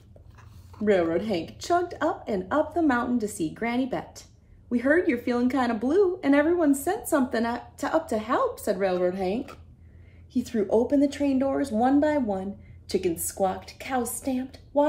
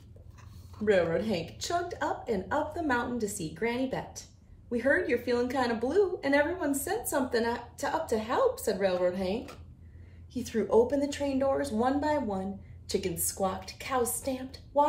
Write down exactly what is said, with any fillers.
Railroad Hank chugged up and up the mountain to see Granny Bet. "We heard you're feeling kind of blue and everyone sent something up to, up to help," said Railroad Hank. He threw open the train doors one by one. Chickens squawked, cows stamped,